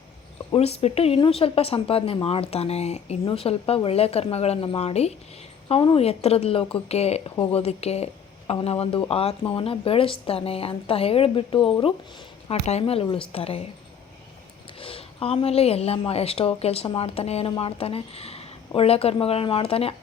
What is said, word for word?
ಉಳಿಸ್ಬಿಟ್ಟು ಇನ್ನೂ ಸ್ವಲ್ಪ ಸಂಪಾದನೆ ಮಾಡ್ತಾನೆ, ಇನ್ನೂ ಸ್ವಲ್ಪ ಒಳ್ಳೆಯ ಕರ್ಮಗಳನ್ನು ಮಾಡಿ ಅವನು ಎತ್ತರದ ಲೋಕಕ್ಕೆ ಹೋಗೋದಕ್ಕೆ ಅವನ ಒಂದು ಆತ್ಮವನ್ನು ಬೆಳೆಸ್ತಾನೆ ಅಂತ ಹೇಳಿಬಿಟ್ಟು ಅವರು ಆ ಟೈಮಲ್ಲಿ ಉಳಿಸ್ತಾರೆ. ಆಮೇಲೆ ಎಲ್ಲ ಮಾ ಎಷ್ಟೋ ಕೆಲಸ ಮಾಡ್ತಾನೆ, ಏನು ಮಾಡ್ತಾನೆ, ಒಳ್ಳೆಯ ಕರ್ಮಗಳನ್ನ ಮಾಡ್ತಾನೆ.